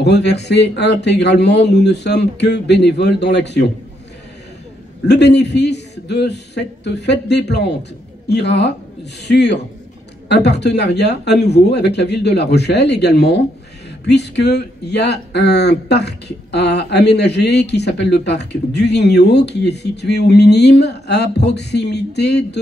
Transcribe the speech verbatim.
reversés intégralement, nous ne sommes que bénévoles dans l'action. Le bénéfice de cette fête des plantes ira sur un partenariat à nouveau avec la ville de La Rochelle également, puisqu'il y a un parc à aménager qui s'appelle le parc du Vigneaud, qui est situé au Minime, à proximité de